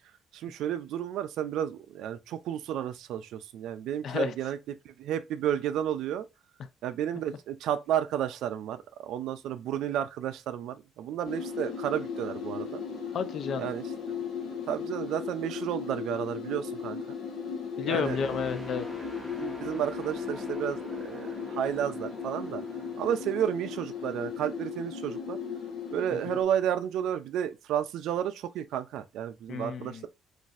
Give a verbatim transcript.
Şimdi şöyle bir durum var. Sen biraz yani çok uluslararası çalışıyorsun. Yani benimkiler Evet. genellikle hep, bir- hep bir bölgeden oluyor. Ya benim de ç- Çatlı arkadaşlarım var. Ondan sonra Brunei'li arkadaşlarım var. Ya bunların hepsi de Karabük'teler bu arada. Hadi canım. Yani işte tabii canım zaten meşhur oldular bir aralar biliyorsun kanka. Biliyorum Yani biliyorum, evet evet. bizim arkadaşlar işte biraz e, haylazlar falan da. Ama seviyorum iyi çocuklar yani. Kalpleri temiz çocuklar. Hı Böyle her hı. olayda yardımcı oluyor. Bir de Fransızcaları çok iyi kanka. Yani bizim Hmm. arkadaşlar.